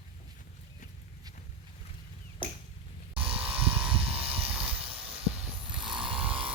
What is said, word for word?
(no speech)